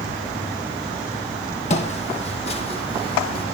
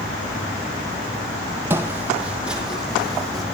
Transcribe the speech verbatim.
(no speech)